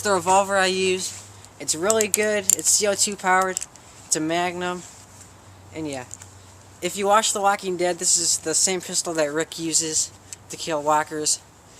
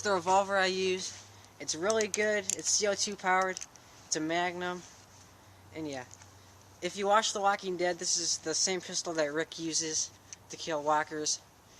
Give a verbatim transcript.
the revolver I use. It's really good. It's C O two powered. It's a Magnum. And yeah. If you watch The Walking Dead, this is the same pistol that Rick uses to kill walkers.